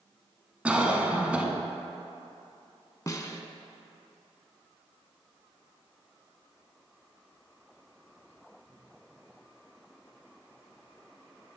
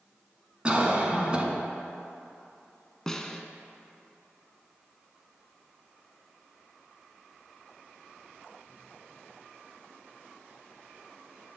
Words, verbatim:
(no speech)